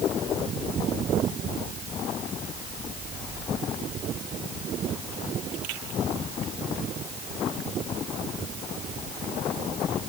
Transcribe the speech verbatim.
(no speech)